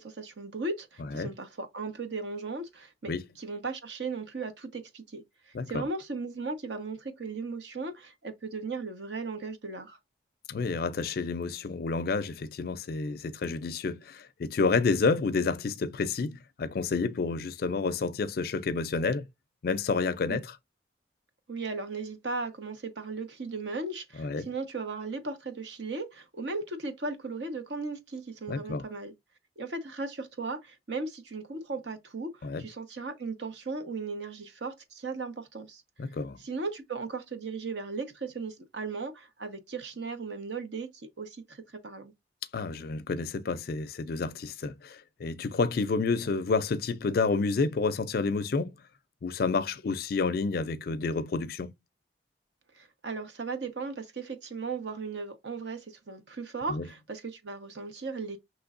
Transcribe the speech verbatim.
sensations brutes, qui sont Ouais. parfois un peu dérangeantes, mais Oui. qui vont pas chercher non plus à tout expliquer. C'est D'accord. vraiment ce mouvement qui va montrer que l'émotion, elle peut devenir le vrai langage de l'art. Oui et rattacher l'émotion au langage, effectivement, c'est c'est très judicieux et tu aurais des œuvres ou des artistes précis à conseiller pour justement ressentir ce choc émotionnel, même sans rien Mmh. connaître? Oui, alors n'hésite pas à commencer par Le Cri de Munch, Ouais, sinon tu vas voir Les Portraits de Chile ou même toutes les toiles colorées de Kandinsky qui sont vraiment pas d'accord. mal. Et en fait, rassure-toi, même si tu ne comprends pas tout, tu Ouais, sentiras une tension ou une énergie forte qui a de l'importance. d'accord. Sinon, tu peux encore te diriger vers l'expressionnisme allemand avec Kirchner ou même Nolde qui est aussi très très parlant. Ah, je ne connaissais pas ces ces deux artistes et tu crois qu'il vaut mieux se voir ce type d'art au musée pour ressentir l'émotion? Ou ça marche aussi en ligne avec, heu, des reproductions? Alors ça va dépendre parce qu'effectivement, voir une œuvre en vrai, c'est souvent plus fort Ouais, parce que tu vas ressentir les